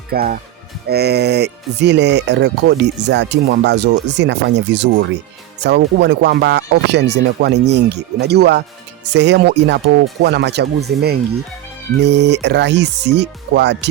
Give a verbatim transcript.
katika e, zile rekodi za timu ambazo zinafanya vizuri. Sababu kubwa ni kwamba options zimekuwa ni nyingi. Unajua sehemu inapokuwa na machaguzi mengi ni rahisi kwa timu